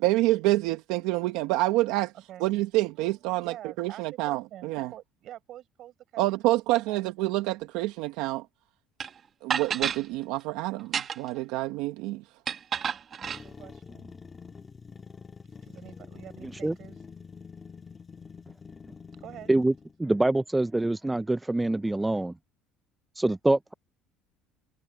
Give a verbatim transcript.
Maybe he's busy. It's Thanksgiving weekend. But I would ask, okay. What do you think based on like yeah, the creation account? Question. Yeah. Yeah, pose, pose the oh, the post question is if we look at the creation account, what what did Eve offer Adam? Why did God make Eve? Anybody, we have any sure? Go ahead. It was, the Bible says that it was not good for man to be alone. So the thought